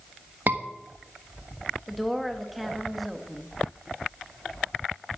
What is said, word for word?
The door of the cavern was open.